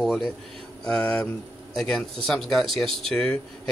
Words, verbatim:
call it, um, against the Samsung Galaxy S two.